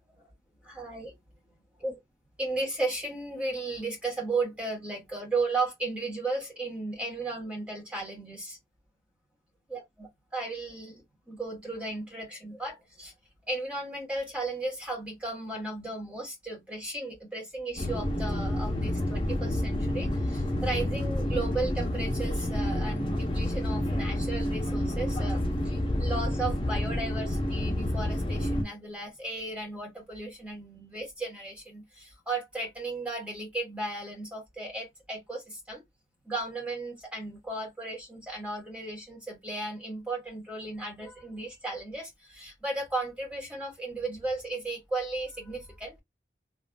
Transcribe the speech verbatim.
Hi. In this session, we'll discuss about uh, like uh, role of individuals in environmental challenges. Yeah, I will go through the introduction part. Environmental challenges have become one of the most pressing pressing issue of the of this twenty-first century. Rising global temperatures uh, and depletion of natural resources, uh, loss of biodiversity, deforestation, as well as air and water pollution and waste generation, are threatening the delicate balance of the Earth's ecosystem. Governments and corporations and organizations play an important role in addressing these challenges, but the contribution of individuals is equally significant.